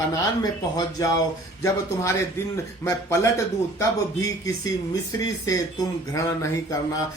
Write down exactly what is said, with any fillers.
कनान में पहुंच जाओ, जब तुम्हारे दिन मैं पलट दूं तब भी किसी मिस्री से तुम घृणा नहीं करना।